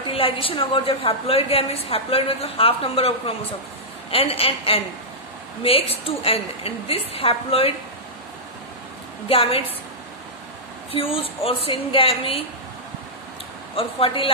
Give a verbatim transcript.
fertilisation होगा और जब हैप्लॉइड गैमेट्स, हैप्लॉइड मतलब half number of chromosome, N and N makes two n, and this haploid gametes fuse or syngamy or fertilize